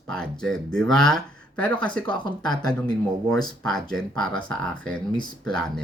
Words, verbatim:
pageant, di ba? Pero kasi kung akong tatanungin mo, worst pageant para sa akin, Miss Planet.